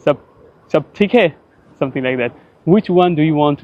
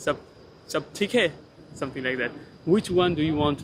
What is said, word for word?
सब सब ठीक है, something like that. Which one do you want to